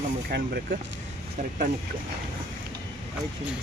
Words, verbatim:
நம்ம hand brake கரெக்டாக நிற்கும்.